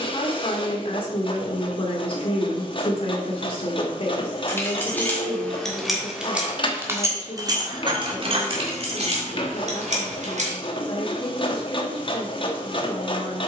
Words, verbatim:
How far away past New York will you go by this evening, since I am such a slow pace? I like to eat clean, but it is a tough. I have two laptops, a really good speed, but that's not enough. So I am thinking of fifty cents for some calamari.